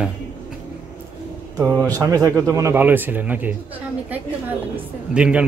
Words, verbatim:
তো স্বামী থাকতে তো মনে ভালোই ছিলেন নাকি? স্বামী থাকতে ভালো ছিল। দিনকাল